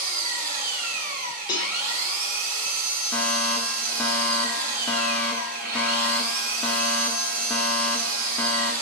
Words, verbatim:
(no speech)